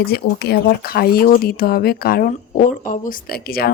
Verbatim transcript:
যে ওকে আবার খাইয়েও দিতে হবে, কারণ ওর অবস্থা কি জানো